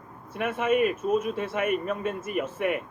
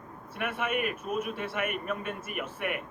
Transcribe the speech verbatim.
지난 사 일 주호주 대사에 임명된 지 엿새